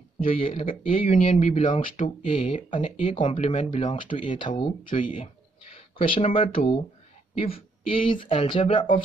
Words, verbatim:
જોઈએ એટલે કે A union B belongs to A અને A complement belongs to A થવું જોઈએ. Question number two, if A is algebra of